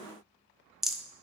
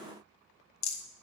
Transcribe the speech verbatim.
(no speech)